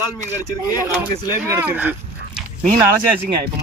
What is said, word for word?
மீன் கிடைச்சிருக்கு, நமக்கு சிலேபி கிடைச்சிருக்கு. மீன் அலசி ஆச்சுங்க. இப்போ